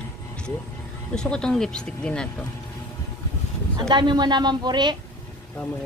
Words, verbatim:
Gusto ko tong lipstick din na to. Ang dami mo naman, Puri. Tama.